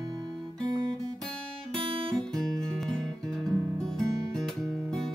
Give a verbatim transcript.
(no speech)